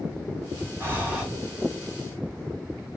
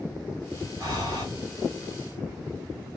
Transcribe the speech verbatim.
(no speech)